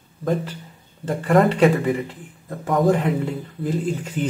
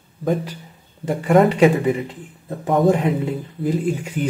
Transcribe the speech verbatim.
but the current capability, the power handling will increase.